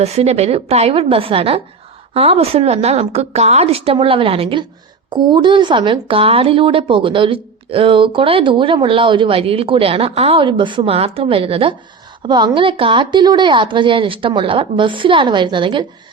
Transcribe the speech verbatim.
ബസ്സിൻ്റെ പേര് പ്രൈവറ്റ് ബസ്സാണ്. ആ ബസ്സിൽ വന്നാൽ നമുക്ക് കാട് ഇഷ്ടമുള്ളവരാണെങ്കിൽ കൂടുതൽ സമയം കാടിലൂടെ പോകുന്ന ഒരു കുറേ ദൂരമുള്ള ഒരു വഴിയിൽ കൂടെയാണ് ആ ഒരു ബസ് മാത്രം വരുന്നത്. അപ്പോൾ അങ്ങനെ കാട്ടിലൂടെ യാത്ര ചെയ്യാൻ ഇഷ്ടമുള്ളവർ ബസ്സിലാണ് വരുന്നതെങ്കിൽ